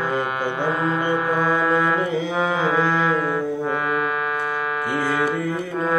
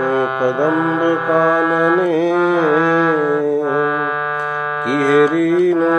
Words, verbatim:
कदम्ब कानने किए रीनो